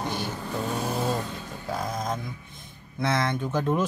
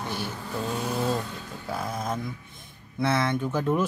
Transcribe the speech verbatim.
gitu gitu kan. Nah juga dulu